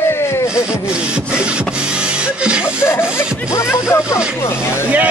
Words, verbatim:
What the heck? Yeah.